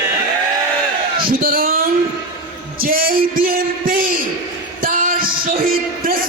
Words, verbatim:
সুতরাং যেই বিএনপি তার শহীদ